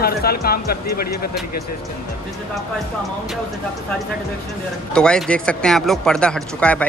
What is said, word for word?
हर साल काम करती है बढ़िया तरीके से इसके अंदर। जिस हिसाब का इसका अमाउंट है उस हिसाब से सारी सर्टिफिकेशन दे रखी है। तो गाइस देख सकते हैं आप लोग, पर्दा हट चुका है बाइक